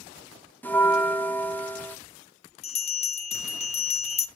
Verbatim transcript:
(no speech)